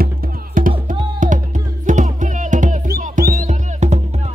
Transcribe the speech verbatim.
(no speech)